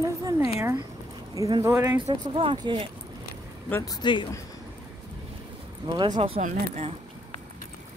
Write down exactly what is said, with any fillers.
It's in there, even though it ain't six o'clock yet, but still. Well, let's hope something in now.